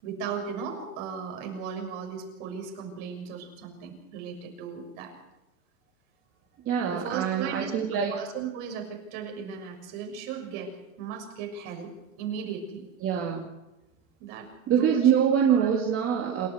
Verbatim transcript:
without you know uh, involving all these police complaints or something related to that. The Yeah, first and point I is think a like person who is affected in an accident should get must get help immediately. yeah, That because rule should no be one knows followed. now